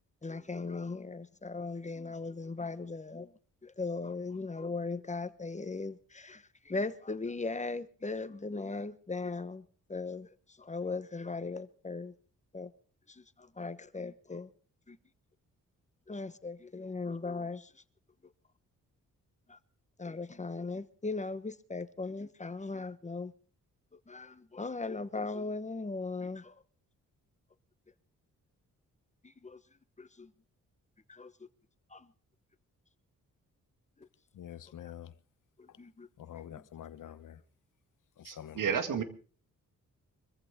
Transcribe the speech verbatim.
and I came in here. So and then I was invited up. So you know the word of God say it is best to be asked up than asked down. So I was invited up first. So I accepted. I accepted and by all the kindness, you know, respectfulness. I don't have no I don't have no problem with anyone. Yes, ma'am. Oh, we got somebody down there. I'm coming. Yeah, that's gonna be